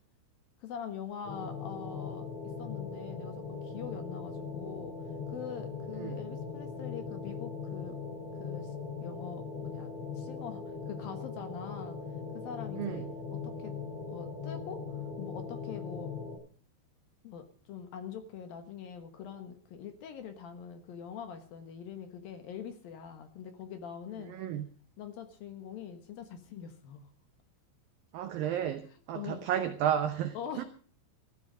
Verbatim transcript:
그 사람 영화 어, 있었는데 내가 잠깐 기억이 안 나가지고 그, 그 음. 엘비스 프레슬리 그 미국 그, 그 영어 뭐냐 싱어 그 가수잖아. 그 사람 이제 음. 어떻게 어, 뜨고 뭐 어떻게 뭐 뭐 좀 안 좋게 나중에 뭐 그런 그 일대기를 담은 그 영화가 있었는데 이름이 그게 엘비스야. 근데 거기 나오는 음. 남자 주인공이 진짜 잘생겼어. 아, 그래. 아, 다, 어, 봐야겠다. 어,